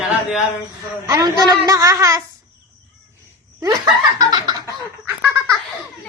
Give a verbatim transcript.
Anong tunog ng ahas?